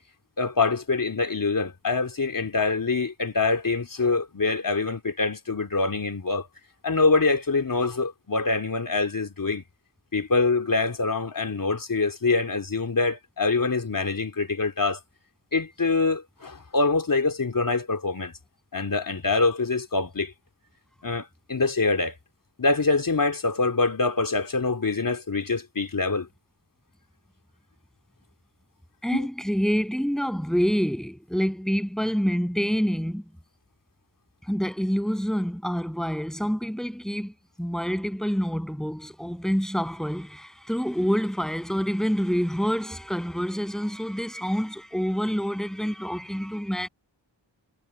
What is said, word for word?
uh, participate in the illusion. I have seen entirely entire teams uh, where everyone pretends to be drowning in work and nobody actually knows what anyone else is doing. People glance around and nod seriously and assume that everyone is managing critical tasks. It uh, almost like a synchronized performance, and the entire office is complete uh, in the shared act. The efficiency might suffer, but the perception of busyness reaches peak level. And creating a way like people maintaining the illusion are wild. Some people keep multiple notebooks open, shuffle through old files, or even rehearse conversations so they sound overloaded when talking to man